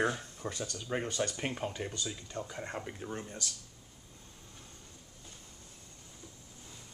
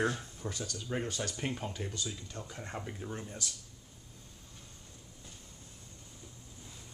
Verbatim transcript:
Of course, that's a regular sized ping pong table, so you can tell kind of how big the room is.